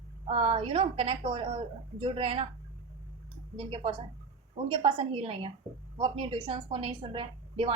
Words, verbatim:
you know connect हो जुड़ रहे हैं ना, जिनके पर्सन उनके पर्सन हील नहीं है, वो अपनी इंट्यूशंस को नहीं सुन रहे हैं, डिवाइन